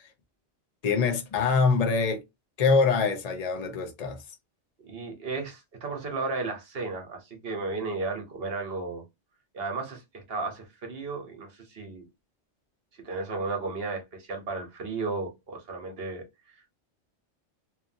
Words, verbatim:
¿Tienes hambre? ¿Qué hora es allá donde tú estás? Y es, está por ser la hora de la cena, así que me viene ideal comer algo. Y además es- está, hace frío y no sé si, si tenés alguna comida especial para el frío o solamente...